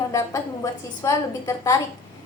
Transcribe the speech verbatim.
yang dapat membuat siswa lebih tertarik